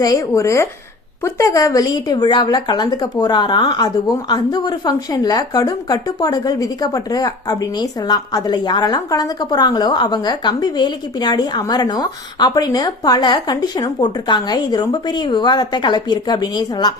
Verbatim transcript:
ஒரு புத்தக வெளியீட்டு விழாவில் கலந்துக்க போறாராம். அதுவும் அந்த ஒரு ஃபங்க்ஷன்ல கடும் கட்டுப்பாடுகள் விதிக்கப்பட்டு அப்படின்னே சொல்லலாம். அதுல யாரெல்லாம் கலந்துக்க போறாங்களோ அவங்க கம்பி வேலைக்கு பின்னாடி அமரணும் அப்படின்னு பல கண்டிஷனும் போட்டிருக்காங்க. இது ரொம்ப பெரிய விவாதத்தை கிளப்பியிருக்கு அப்படின்னே சொல்லலாம்.